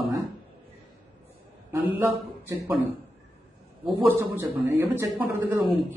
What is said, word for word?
நல்லா செக் பண்ணுங்க. ஒவ்வொரு ஸ்டெப்பும் செக் பண்ணுங்க. எப்படி செக் பண்றதுக்கு ரொம்ப முக்கியம்.